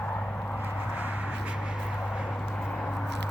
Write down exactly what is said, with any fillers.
(no speech)